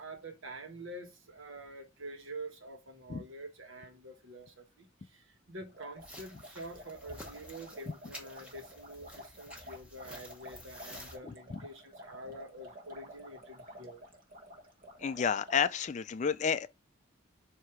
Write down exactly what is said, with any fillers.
are the timeless uh, treasures of a knowledge and the philosophy. The concepts of uh, zero dem- uh, decimal systems, yoga, Ayurveda, and the meditations all are or- originated here. Yeah, absolutely, bro. Eh,